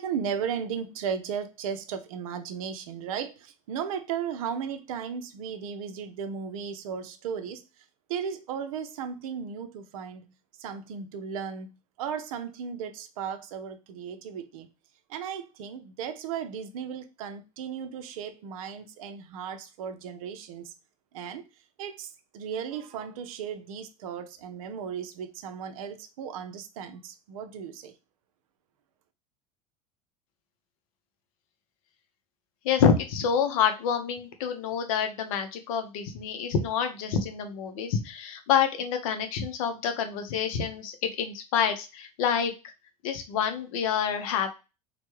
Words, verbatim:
a never ending treasure chest of imagination, right? No matter how many times we revisit the movies or stories, there is always something new to find, something to learn, or something that sparks our creativity. And I think that's why Disney will continue to shape minds and hearts for generations. And it's really fun to share these thoughts and memories with someone else who understands. What do you say? Yes, it's so heartwarming to know that the magic of Disney is not just in the movies, but in the connections of the conversations it inspires. Like this one we are having.